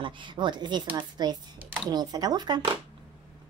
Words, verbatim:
Вот здесь у нас, то есть, имеется головка.